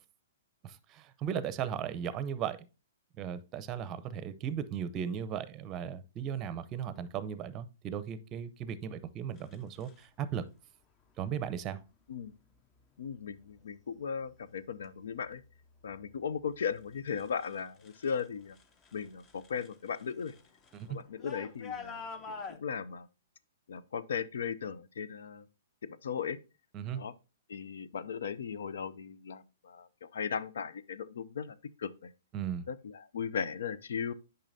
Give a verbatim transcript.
Không biết là tại sao là họ lại giỏi như vậy? Ờ, tại sao là họ có thể kiếm được nhiều tiền như vậy? Và lý do nào mà khiến họ thành công như vậy đó? Thì đôi khi cái cái việc như vậy cũng khiến mình cảm thấy một số áp lực. Còn không biết bạn thì sao? Ừm. Ừm, mình mình mình cũng, ơ, cảm thấy phần nào giống như bạn ấy. Và mình cũng có một câu chuyện muốn chia sẻ với bạn là hồi xưa thì, à, mình, à, có quen một cái bạn nữ này. Ừm hứm. Bạn nữ đấy thì, à, cũng làm, à, làm content creator ở trên, ơ, trên mạng xã hội ấy. Ừm hứm. Đó, thì bạn nữ đấy thì hồi đầu thì làm, à, kiểu, hay đăng tải những cái nội dung rất là tích cực này, Ừm. rất là vui vẻ, rất là chill.